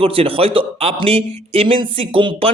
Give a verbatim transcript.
করছেন, হয়তো আপনি এমএনসি কোম্পানি